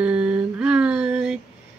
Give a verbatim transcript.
Hi.